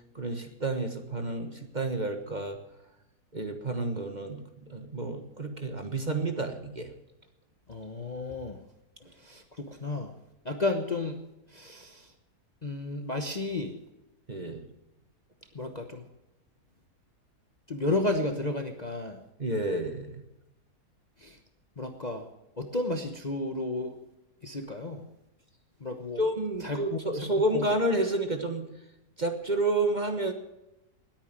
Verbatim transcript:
그런 식당에서 파는 식당이랄까 이렇게 파는 거는 뭐 그렇게 안 비쌉니다 이게. 어 그렇구나. 약간 좀 음, 맛이 예. 뭐랄까 좀, 좀 여러 가지가 들어가니까 예. 뭐랄까 어떤 맛이 주로 있을까요? 뭐라고 뭐 좀 달고 소, 소금 간을 했으니까 좀 짭조름하면